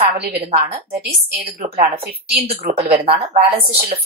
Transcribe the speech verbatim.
Family വരുന്നതാണ്. That is ഏത് ഗ്രൂപ്പിലാണ്? Fifteenth ഗ്രൂപ്പിൽ വരുന്നതാണ്. വാലൻസ് ഷെല്ല്